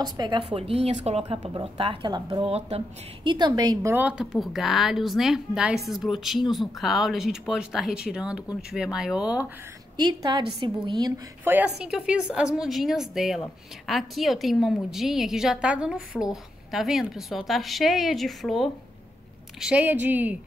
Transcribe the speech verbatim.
Posso pegar folhinhas, colocar para brotar, que ela brota. E também brota por galhos, né? Dá esses brotinhos no caule, a gente pode estar retirando quando tiver maior e tá distribuindo. Foi assim que eu fiz as mudinhas dela. Aqui eu tenho uma mudinha que já tá dando flor. Tá vendo, pessoal? Tá cheia de flor, cheia de,